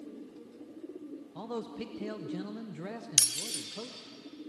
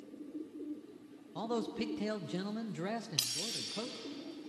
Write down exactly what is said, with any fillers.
All those pigtailed gentlemen dressed in embroidered coats.